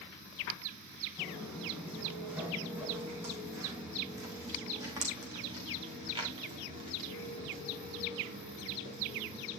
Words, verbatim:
(no speech)